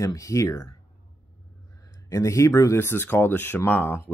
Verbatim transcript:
him hear. In the Hebrew, this is called the Shema,